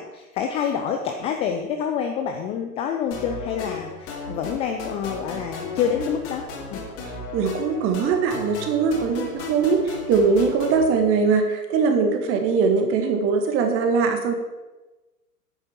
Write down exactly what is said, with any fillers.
phải thay đổi cả về những cái thói quen của bạn đó luôn chưa, hay là vẫn đang uh, gọi là chưa đến cái mức đó? Nó cũng có bạn, nói chung là có những cái hôm ấy, kiểu mình đi công tác dài ngày mà, thế là mình cứ phải đi ở những cái thành phố nó rất là xa lạ, xong